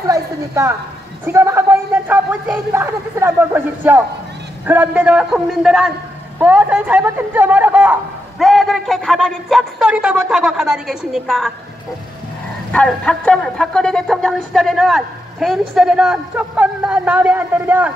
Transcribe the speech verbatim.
수가 있습니까? 지금 하고 있는 저 문재인이가 하는 짓을 한번 보십시오. 그런데도 국민들은 무엇을 잘못했는지 모르고 왜 그렇게 가만히 짝소리도 못하고 가만히 계십니까? 박정, 박근혜 대통령 시절에는, 재임 시절에는 조금만 마음에 안 들으면